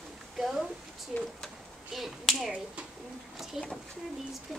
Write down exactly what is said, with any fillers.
go to Aunt Mary and take her these potatoes.